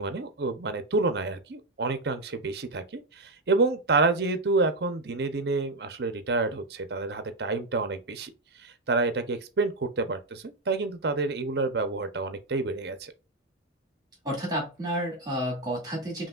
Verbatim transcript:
মানে ও মানে তুলনায় আরকি অনেকটাংশে বেশি থাকে এবং তারা যেহেতু এখন দিনে, দিনে আসলে রিটায়ার্ড হচ্ছে, তাদের হাতে টাইমটা অনেক বেশি। তারা এটাকে এক্সপেন্ড করতে পারতেছে। তাই কিন্তু তাদের এগুলার ব্যবহারটা অনেকটাই বেড়ে গেছে। অর্থাৎ আপনার আ কথাতে যে